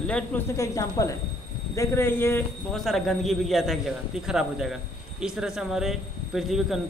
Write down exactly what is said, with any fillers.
Late में उसने का एग्जाम्पल है, देख रहे ये बहुत सारा गंदगी भी गया था एक जगह तो ये खराब हो जाएगा। इस तरह से हमारे पृथ्वी का